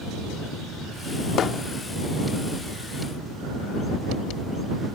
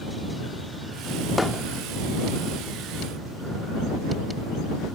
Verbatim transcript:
(no speech)